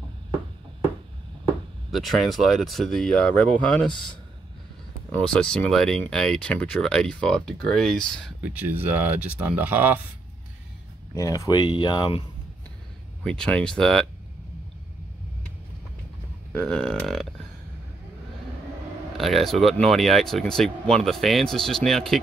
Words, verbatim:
the translator to the uh, Rebel harness. I'm also simulating a temperature of eighty-five degrees, which is uh, just under half. Now if we, um, we change that uh, okay, so we've got ninety-eight, so we can see one of the fans has just now kicked